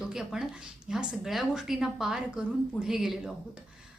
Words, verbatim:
की आपण ह्या सगळ्या गोष्टींना पार करून पुढे गेलेलो आहोत.